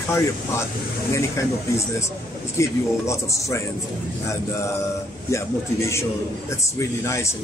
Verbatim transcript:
career path in any kind of business, it gives you a lot of strength and uh, yeah, motivation. That's really nice.